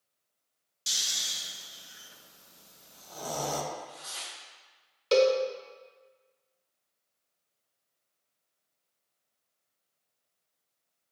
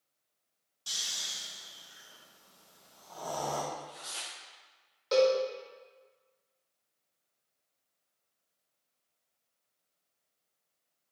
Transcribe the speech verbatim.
(no speech)